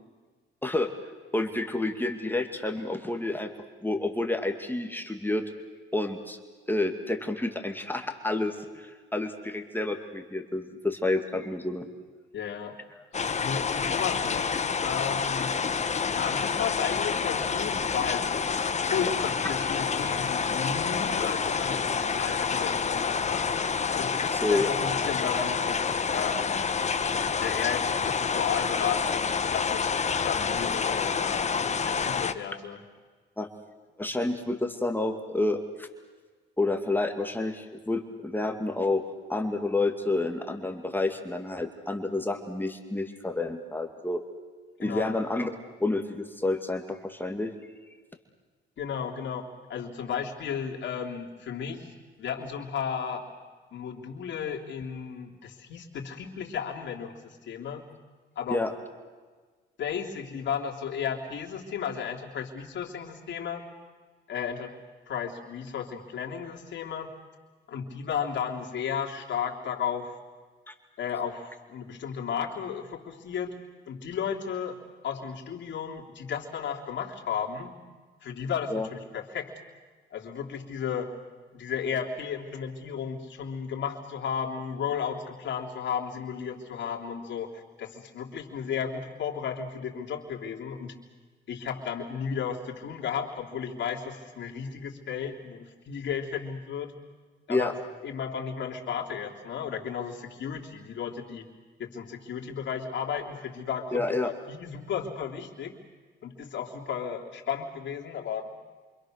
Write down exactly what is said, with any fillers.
Und wir korrigieren die Rechtschreibung, obwohl der einfach, wo, obwohl der I T studiert und äh, der Computer eigentlich alles, alles direkt selber korrigiert. Das, das war jetzt gerade nur so eine. Ja, ja. So. Wahrscheinlich wird das dann auch, äh, oder vielleicht, wahrscheinlich wird, werden auch andere Leute in anderen Bereichen dann halt andere Sachen nicht, nicht verwenden. Also die genau. lernen dann anderes unnötiges Zeugs einfach wahrscheinlich. Genau, genau. Also zum Beispiel ähm, für mich, wir hatten so ein paar Module in, das hieß betriebliche Anwendungssysteme, aber ja. basically waren das so E R P-Systeme, also Enterprise Resourcing Systeme, Enterprise Resourcing Planning Systeme, und die waren dann sehr stark darauf, äh, auf eine bestimmte Marke fokussiert, und die Leute aus dem Studium, die das danach gemacht haben, für die war das ja. natürlich perfekt. Also wirklich diese, diese E R P-Implementierung schon gemacht zu haben, Rollouts geplant zu haben, simuliert zu haben und so, das ist wirklich eine sehr gute Vorbereitung für deren Job gewesen, und ich habe damit nie wieder was zu tun gehabt, obwohl ich weiß, dass es ein riesiges Feld, wo viel Geld verdient wird. Aber ja. das ist eben einfach nicht meine Sparte jetzt, ne? Oder genauso Security. Die Leute, die jetzt im Security-Bereich arbeiten, für die war ja, ja. die super, super wichtig und ist auch super spannend gewesen, aber